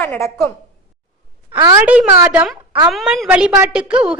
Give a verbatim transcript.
நடக்கும். ஆடி மாதம் அம்மன் வழிபாட்டுக்கு